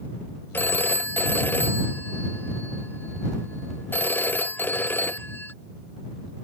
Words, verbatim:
(no speech)